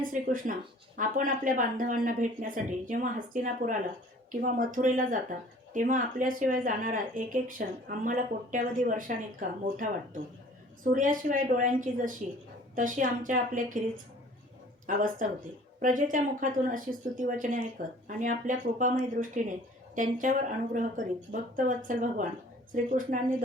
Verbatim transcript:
श्रीकृष्ण आपण आपल्या बांधवांना भेटण्यासाठी जेव्हा हस्तिनापुराला किंवा मथुरेला जाता तेव्हा आपल्याशिवाय जाणारा एक एक क्षण आम्हाला कोट्यावधी वर्षांइतका मोठा वाटतो. सूर्याशिवाय डोळ्यांची जशी तशी आमच्या आपल्या खिरीच अवस्था होते. प्रजेच्या मुखातून अशी स्तुतिवचने ऐकत आणि आपल्या कृपामय दृष्टीने त्यांच्यावर अनुग्रह करीत भक्तवत्सल भगवान श्रीकृष्णांनी